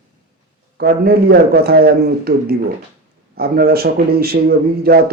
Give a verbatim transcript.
কর্নেলিয়ার কথায় আমি উত্তর দিব। আপনারা সকলেই সেই অভিজাত